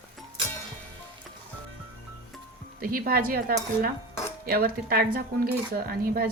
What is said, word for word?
तर ही भाजी आता आपल्याला यावरती ताट झाकून घ्यायचं आणि ही भाजी